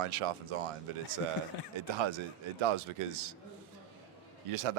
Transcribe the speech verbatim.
Iron sharpens iron, but it's uh, it does it, it does because you just have that